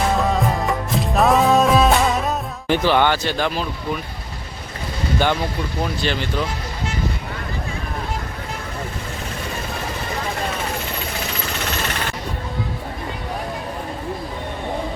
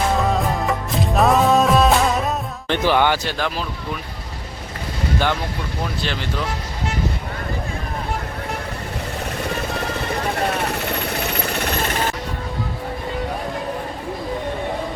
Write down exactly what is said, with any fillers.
મિત્રો આ છે દામોદ કુંડ, દામોદ કુંડ છે મિત્રો.